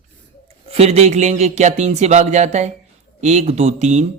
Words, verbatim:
फिर देख लेंगे क्या तीन से भाग जाता है, एक दो तीन